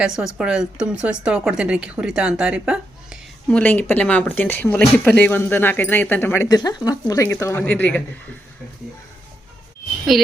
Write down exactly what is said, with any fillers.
ಹೊಟ್ಟೆ ಸೋಸ್ಕೊಳ ತುಂಬ ಸೋಸಿ ತೊಳ್ಕೊಡ್ತೀನಿ ರೀ ಹುರಿತ ಅಂತಾರಿಪ್ಪ. ಮೂಲಂಗಿ ಪಲ್ಯ ಮಾಡ್ಬಿಡ್ತೀನಿ ರೀ. ಮೂಲಂಗಿ ಪಲ್ಯ ಒಂದು ನಾಲ್ಕೈದು ದಿನ ಐತಂತ ಮಾಡಿದ್ದಿಲ್ಲ, ಮತ್ತು ಮೂಲಂಗಿ ತೊಗೊಂಬಂದೀನಿ ರೀ ಈಗ.